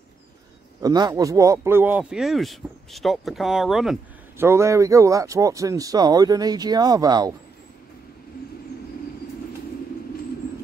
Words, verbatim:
And that was what blew our fuse, stopped the car running. So there we go, that's what's inside an E G R valve.